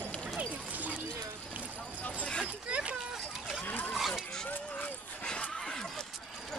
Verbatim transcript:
Grandpa.